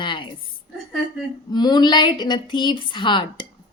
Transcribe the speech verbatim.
Nice. Moonlight in a thief's heart.